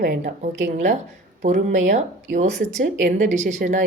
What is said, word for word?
வேண்டாம். ஓகேங்களா? பொறுமையாக யோசித்து எந்த டிசிஷனாக